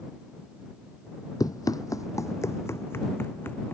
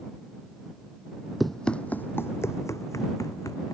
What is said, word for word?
(no speech)